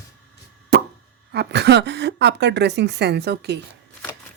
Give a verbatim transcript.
आपका आपका dressing sense, okay.